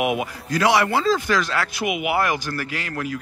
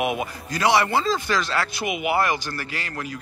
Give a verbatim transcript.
You know, I wonder if there's actual wilds in the game when you